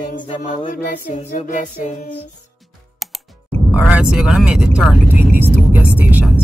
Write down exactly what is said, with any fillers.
Your blessings, your blessings. Alright, so you're gonna make the turn between these two gas stations.